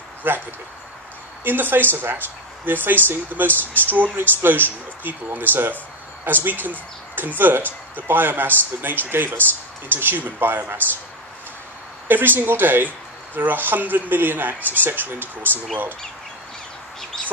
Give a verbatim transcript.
rapidly. In the face of that, we are facing the most extraordinary explosion of people on this earth as we can convert the biomass that nature gave us into human biomass. Every single day, there are one hundred million acts of sexual intercourse in the world.